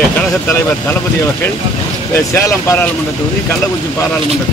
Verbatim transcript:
கழக தலைவர் தளபதி அவர்கள் சேலம் பாராளுமன்ற தொகுதி, கள்ளக்குறிச்சி பாராளுமன்ற